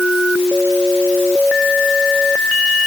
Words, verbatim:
(no speech)